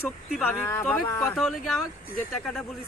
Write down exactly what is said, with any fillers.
শক্তি পাবি। তবে কথা হলো কি, আমার যে টাকাটা বলিস